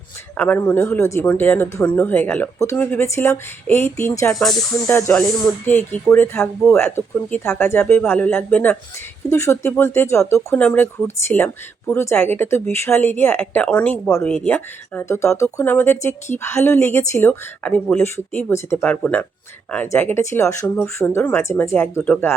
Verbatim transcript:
আমার মনে হলো জীবনটা যেন ধন্য হয়ে গেল। প্রথমে ভেবেছিলাম এই তিন চার পাঁচ ঘন্টা জলের মধ্যে কি করে থাকবো, এতক্ষণ কি থাকা যাবে, ভালো লাগবে না। কিন্তু সত্যি বলতে যতক্ষণ আমরা ঘুরছিলাম, পুরো জায়গাটা তো বিশাল এরিয়া, একটা অনেক বড় এরিয়া, তো ততক্ষণ আমাদের যে কি ভালো লেগেছিল আমি বলে সত্যিই বোঝাতে পারবো না। আর জায়গাটা ছিল অসম্ভব সুন্দর, মাঝে মাঝে এক দুটো গাছ